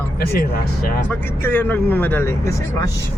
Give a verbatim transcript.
Kasi rush siya. Bakit kayo nagmamadali? Kasi rush.